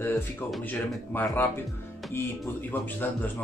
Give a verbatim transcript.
uh, fica ligeiramente mais rápido e, e vamos dando as nossas